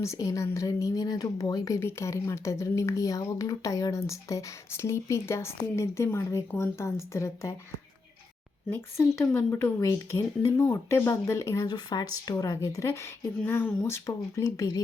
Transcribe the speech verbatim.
ಏನಂದರೆ ನೀವೇನಾದರೂ ಬಾಯ್ baby carry ಮಾಡ್ತಾಯಿದ್ರೆ ನಿಮಗೆ ಯಾವಾಗಲೂ ಟಯರ್ಡ್ ಅನಿಸುತ್ತೆ, ಸ್ಲೀಪಿ ಜಾಸ್ತಿ ನಿದ್ದೆ ಮಾಡಬೇಕು ಅಂತ ಅನಿಸ್ತಿರುತ್ತೆ. ನೆಕ್ಸ್ಟ್ ಸಿಂಪ್ಟಮ್ ಬಂದ್ಬಿಟ್ಟು ವೆಯ್ಟ್ ಗೇನ್. ನಿಮ್ಮ ಹೊಟ್ಟೆ ಭಾಗದಲ್ಲಿ ಏನಾದರೂ ಫ್ಯಾಟ್ ಸ್ಟೋರ್ ಆಗಿದ್ದರೆ ಇದನ್ನ ಮೋಸ್ಟ್ ಪ್ರಾಬಬ್ಲಿ ಬೇಬಿ